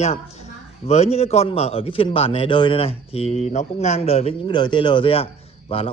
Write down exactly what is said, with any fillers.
nha. Với những cái con mà ở cái phiên bản này đời này này thì nó cũng ngang đời với những cái đời tê lờ thôi ạ. À. Và nó